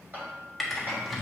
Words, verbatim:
(no speech)